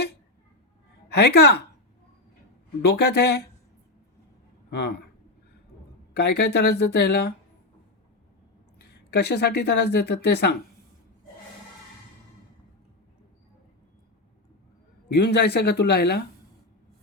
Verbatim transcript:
आहे का? डोक्यात आहे? हां. काय काय त्रास देतं ह्याला? कशासाठी त्रास देतात ते सांग. घेऊन जायचं का तुला ह्याला?